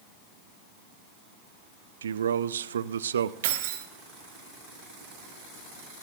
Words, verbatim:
She rose from the sofa.